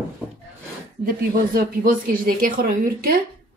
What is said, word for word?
ده پیوازا پیواز کش دکه خورا هرکه